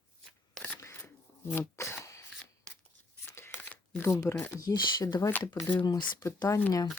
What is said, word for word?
От. Добре, є ще, давайте подивимось питання